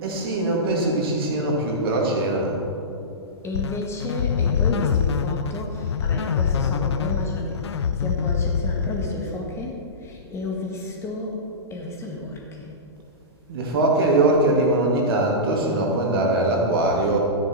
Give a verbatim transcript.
Eh sì, non penso che ci siano più, però c'erano. E invece, e poi ho visto le foto, vabbè, queste sono, immagino che sia un po' eccezionale, però ho visto le foche e ho visto, e ho visto le orche. Le foche e le orche arrivano ogni tanto, se no puoi andare all'acquario